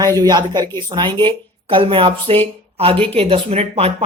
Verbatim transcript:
जो याद करके सुनाएंगे। कल मैं आपसे आगे के दस मिनट पाँच